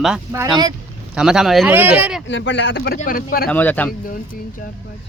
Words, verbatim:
बा थांब थांब थांब थांब थांब थांब थांब